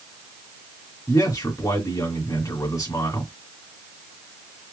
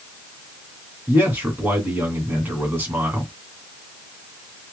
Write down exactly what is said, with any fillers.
"Yes," replied the young inventor with a smile.